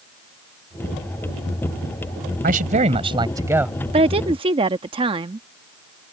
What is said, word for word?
I should very much like to go. But I didn't see that at the time.